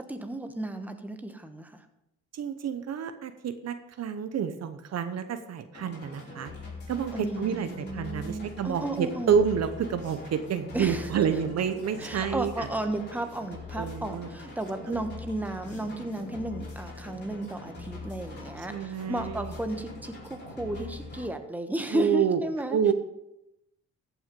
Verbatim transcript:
ปกติต้องรดน้ำอาทิตย์ละกี่ครั้งอะคะจริงๆก็อาทิตย์ละครั้งถึงสองครั้งแล้วแต่สายพันธุ์อะนะคะกระบองอ๋เพชรเขามีหลายอสายพันธุ์นะไม่ใช่กระบองเพชรตุ้มแล้วคือกระบองเพชรอย่างเดียวอะไรอย่างงี้ไม่ไม่ใช่เออค่ะๆๆนึกภาพออกนึกภาพออกแต่ว่าน้องกินน้ำน้องกินน้ำแค่หนึ่งอ่าครั้งหนึ่งต่ออาทิตย์ไรอย่างเงี้ยใช่เหมาะกับคนชิกๆคูลๆที่ขี้เกียจไรอย่างงี้ ถู ใช่ไหมถูก